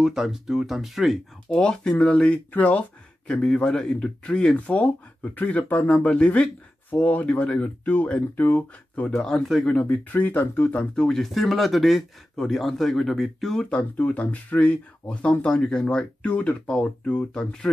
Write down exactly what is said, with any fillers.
two times two times three. Or similarly, twelve can be divided into three and four. So three is a prime number, leave it. four divided into two and two. So the answer is going to be three times two times two, which is similar to this. So the answer is going to be two times two times three. Or sometimes you can write two to the power of two times three.